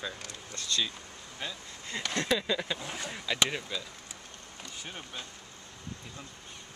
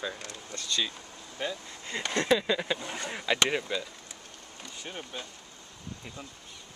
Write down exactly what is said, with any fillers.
That's cheap. Bet? I didn't bet. You should have bet.